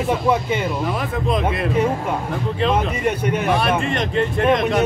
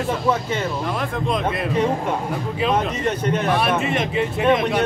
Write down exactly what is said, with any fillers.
kwa kero. Na waza kwa kero. Na kugeuka. Na kugeuka. Maadili ya sheria ya sheria.